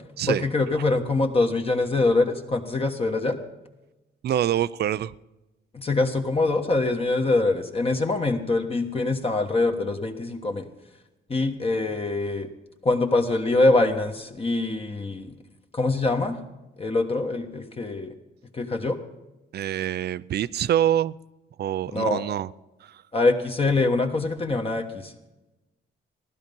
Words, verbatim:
porque Sí. creo que fueron como dos millones de dólares. ¿Cuánto se gastó él allá? No, no me acuerdo. Se gastó como dos a diez millones de dólares. En ese momento el Bitcoin estaba alrededor de los veinticinco mil. Y eh, cuando pasó el lío de Binance y... ¿Cómo se llama? El otro, el, el que, el que cayó. Eh, Bitso o no, No, no. A X L, una cosa que tenía una X.